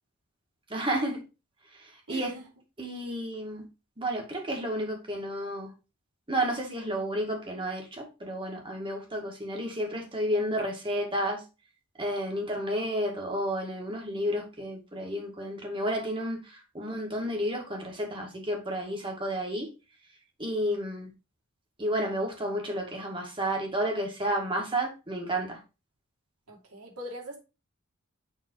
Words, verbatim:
Y, es- y bueno, creo que es lo único que no... No, no sé si es lo único que no he hecho, pero bueno, a mí me gusta cocinar y siempre estoy viendo recetas en internet o en algunos libros que por ahí encuentro. Mi abuela tiene un, un montón de libros con recetas, así que por ahí saco de ahí. Y, y bueno, me gusta mucho lo que es amasar y todo lo que sea masa, me encanta. Ok, ¿podrías